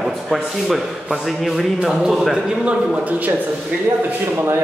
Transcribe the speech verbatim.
Вот спасибо, в последнее время мода. Немногим отличается от бриллианта, фирма, наверное,